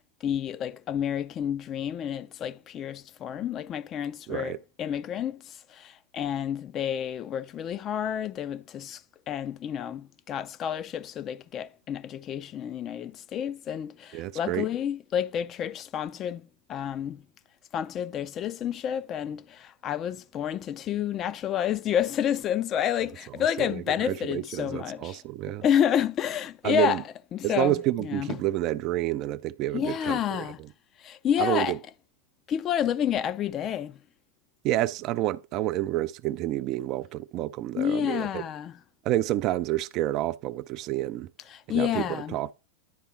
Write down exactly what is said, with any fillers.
the like American dream in its like purest form. Like my parents were Right. immigrants and they worked really hard. They went to s- and you know got scholarships so they could get an education in the United States. And Yeah, that's great. luckily, like their church sponsored um, sponsored their citizenship, and I was born to two naturalized U S citizens. So I like That's I feel like awesome. Yeah, I've benefited so congratulations. That's much. awesome. Yeah. I mean, Yeah. as long So as people can yeah. keep living that dream, then I think we have a good country. I Yeah. don't, I don't want Yeah. to, People are living it every day. yes, I don't want, I want immigrants to continue being welcome, welcome though. I mean, I think, Yeah. I think sometimes they're scared off by what they're seeing and how people are Yeah. talking.